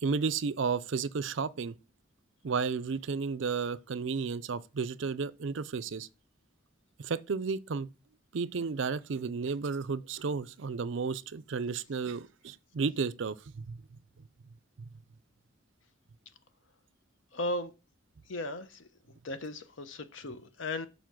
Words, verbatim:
immediacy of physical shopping while retaining the convenience of digital de- interfaces, effectively competing directly with neighborhood stores on the most traditional retail turf. Um, yeah, s- that is also true.